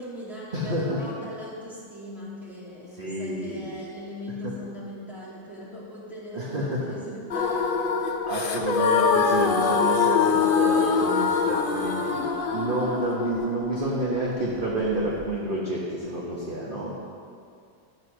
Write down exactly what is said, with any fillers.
mi dà tanta l'autostima, che sì. Sai che è l'elemento fondamentale per ottenere il risultato. Assolutamente sì, non, non bisogna neanche intraprendere alcuni progetti se non lo si è, no?